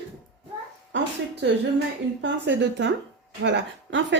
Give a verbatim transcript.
Ensuite, je mets une pincée de teint. Voilà. En fait,